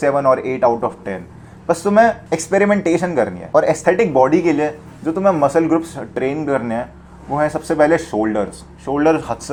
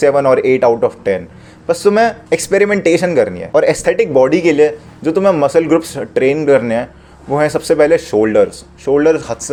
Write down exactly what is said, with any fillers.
Seven और eight out of ten. बस तुम्हें एक्सपेरिमेंटेशन करनी है। और एस्थेटिक बॉडी के लिए जो तुम्हें मसल ग्रुप्स ट्रेन करने हैं वो है सबसे पहले शोल्डर्स। शोल्डर्स हद से